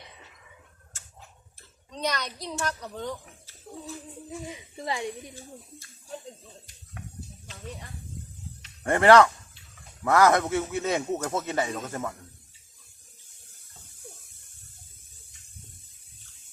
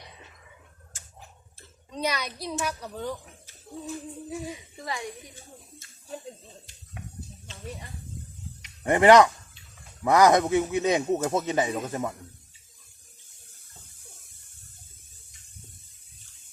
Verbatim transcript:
ยากินพักกับบุรุษคือว่าเลยไม่ได้รู้มันอึดบอกพี่อ่ะเฮ้ยไม่ต้องมาให้พวกกินกินเองกูกับพวกกินได้หรอกก็เซมอน